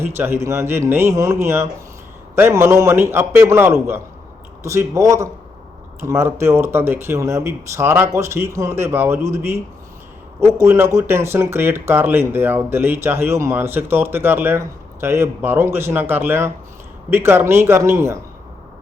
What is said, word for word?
ਹੀ ਚਾਹੀਦੀਆਂ। ਜੇ ਨਹੀਂ ਹੋਣਗੀਆਂ ਤਾਂ ਇਹ ਮਨੋ ਮਨੀ ਆਪੇ ਬਣਾ ਲੂਗਾ। ਤੁਸੀਂ ਬਹੁਤ ਮਰਦ ਤੇ ਔਰਤਾਂ ਦੇਖੇ ਹੋਣੇ ਆ ਵੀ ਸਾਰਾ ਕੁਝ ਠੀਕ ਹੋਣ ਦੇ ਬਾਵਜੂਦ ਵੀ ਉਹ ਕੋਈ ਨਾ ਕੋਈ ਟੈਨਸ਼ਨ ਕ੍ਰੀਏਟ ਕਰ ਲੈਂਦੇ ਆ ਆਪਦੇ ਲਈ, ਚਾਹੇ ਉਹ ਮਾਨਸਿਕ ਤੌਰ 'ਤੇ ਕਰ ਲੈਣ, ਚਾਹੇ ਬਾਹਰੋਂ ਕਿਸੇ ਨਾਲ ਕਰ ਲੈਣ, ਵੀ ਕਰਨੀ ਹੀ ਕਰਨੀ ਆ।